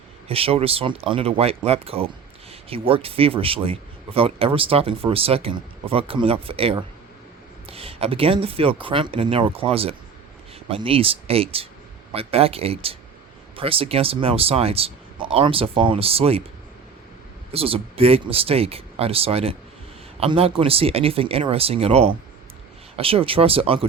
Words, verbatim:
his shoulders slumped under the white lab coat. He worked feverishly, without ever stopping for a second, without coming up for air. I began to feel cramped in a narrow closet. My knees ached. My back ached. Pressed against the metal sides, my arms had fallen asleep. This was a big mistake, I decided. I'm not going to see anything interesting at all. I should have trusted Uncle